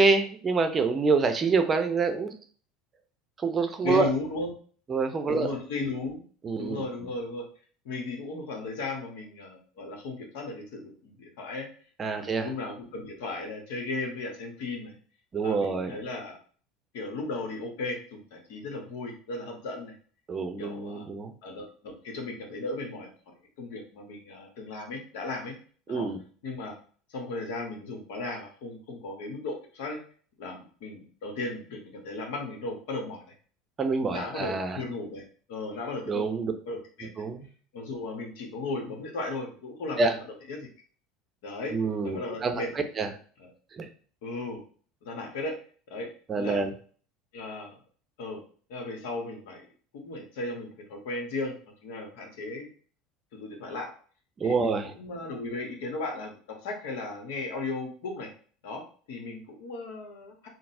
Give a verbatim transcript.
nhưng mà, kiểu, nhiều giải trí nhiều quá thành ra cũng không có không có Gây lợi. hú, đúng không? Rồi, không có Đúng lợi. rồi, gây hú. Ừm, Đúng ừm. rồi, đúng rồi, đúng rồi. Mình thì cũng có một khoảng thời gian mà mình, ờ, gọi là, không kiểm soát được cái sử dụng điện thoại ấy, À, thế mình à? lúc nào cũng cầm điện thoại là chơi game với cả xem phim này. Đúng Và mình rồi. thấy là, kiểu, lúc đầu thì ô kê, dùng giải trí rất là vui, rất là hấp dẫn này, Đúng, kiểu, đúng, ờ, đúng. ờ, nó nó khiến cho mình cảm thấy đỡ mệt mỏi khỏi cái công việc mà mình, ờ, từng làm ấy, đã làm ấy. Đó, Ừm. nhưng mà sau một thời gian mình dùng quá đà và không không có cái mức độ kiểm soát ấy, là mình đầu tiên mình mình cảm thấy là mắt mình bắt đầu bắt đầu mỏi này, Mắt mình mỏi à? não bắt đầu À. buồn ngủ này, ờ, não bắt đầu buồn ngủ, Đúng, đúng, bắt đầu thấy mệt này. đúng. Mặc dù là mình chỉ có ngồi bấm điện thoại thôi, cũng không làm Thế gì, à? hoạt động thể chất gì cả. Đấy, là Ừm, bắt đầu cũng đã thấy căng thẳng mệt này. phết nhỉ? Ờ. Ừ, gian nải phết đấy. Đấy, thế Gian là, nan. ờ, ờ, thế là về sau mình phải cũng phải xây cho mình một cái thói quen riêng, đó chính là hạn chế sử dụng điện thoại lại. Đúng Thì mình rồi. cũng, ơ, đồng ý với ý kiến của bạn là đọc sách hay là nghe audiobook này, đó, thì mình cũng, ơ,